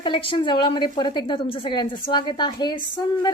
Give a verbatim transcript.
Collection जवळामध्ये परत एकदा तुमचं सगळ्यांचं स्वागत आहे. सुंदर